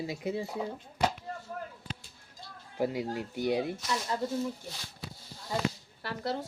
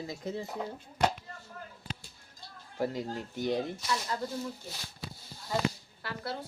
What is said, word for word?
એને કર્યો છે પનીરની તૈયારી. આ બધું મૂકી કામ કરું.